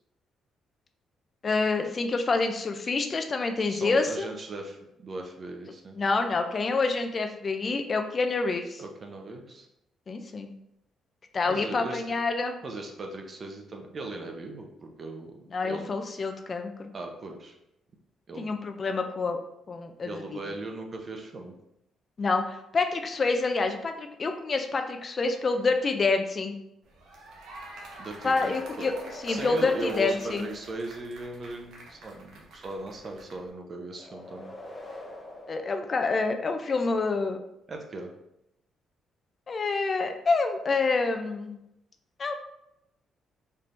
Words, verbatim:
Ah, sim, que eles fazem de surfistas, também tens São esse. agentes do, F... do F B I, isso, né? Não, não. Quem é o agente do F B I é o Keanu É Reeves. o Keanu Reeves? Sim, sim. Que está ali Mas para este, apanhar. mas este Patrick Swayze também. Ele ainda é vivo, porque eu. Não, ele ele... faleceu de cancro. Ah, pois. Ele... Tinha um problema com a, com a Ele bebida. Velho nunca fez filme. Não. Patrick Swayze, aliás, Patrick... eu conheço Patrick Swayze pelo Dirty Dancing. Dirty tá, Dancing. Eu, eu, sim, sim, pelo eu, Dirty eu Dancing. Patrick Swayze e imagino só a dançar, só eu nunca vi esse filme também. É um, é, é um filme. É de quê? É. É. é